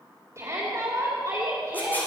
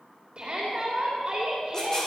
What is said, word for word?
ten dollars? Are you kidding?